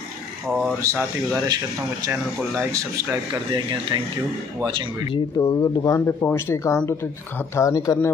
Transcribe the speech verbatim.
और साथ ही गुजारिश करता हूँ कि चैनल को लाइक सब्सक्राइब कर देंगे। Thank you watching video. जी तो दुकान पे पहुँचते ही काम तो था नहीं करने